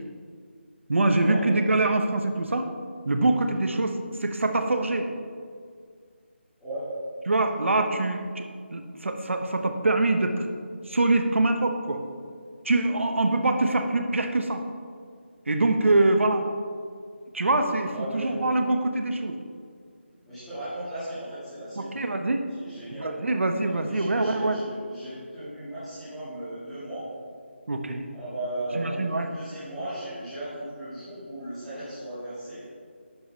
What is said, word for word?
Moi, j'ai vécu des galères en France et tout ça. Le bon côté des choses, c'est que ça t'a forgé. Tu vois, là, tu, tu, ça, ça, ça t'a permis d'être solide comme un roc, quoi. Tu, on ne peut pas te faire plus pire que ça. Et donc, euh, voilà. Tu vois, il faut toujours voir le bon côté des choses. Mais je te raconte la scène, en fait, c'est la scène. Ok, vas-y. Vas-y, vas-y, vas-y, ouais, ouais, ouais. J'ai tenu maximum deux mois. Ok. J'imagine, ouais. Le deuxième mois, j'ai un couple chaud où le salaire soit versé.